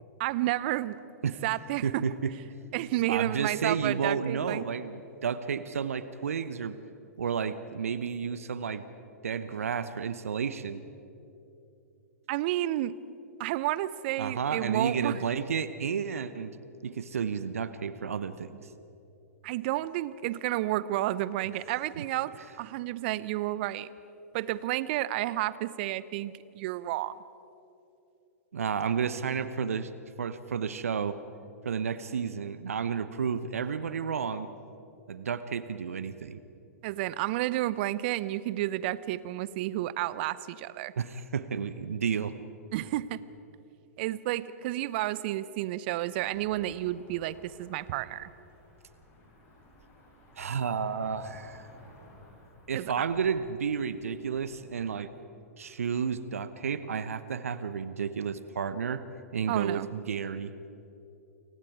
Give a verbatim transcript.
I've never sat there and made I'm of just myself saying a you duct won't tape know. like Like duct tape some like twigs or or like maybe use some like dead grass for insulation. I mean, I want to say Uh-huh. it And then you get a won't. blanket and you can still use the duct tape for other things. I don't think it's gonna work well as a blanket. Everything else, one hundred percent you were right. But the blanket, I have to say, I think you're wrong. Nah, I'm gonna sign up for the for, for the show for the next season. Now I'm gonna prove everybody wrong that duct tape can do anything. Listen, I'm gonna do a blanket and you can do the duct tape and we'll see who outlasts each other. Deal. Is like, because you've obviously seen the show, is there anyone that you would be like, this is my partner? Uh, if I'm gonna be ridiculous and like choose duct tape, I have to have a ridiculous partner and Oh go no. with Gary.